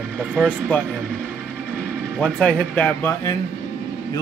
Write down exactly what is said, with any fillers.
The first button. Once I hit that button,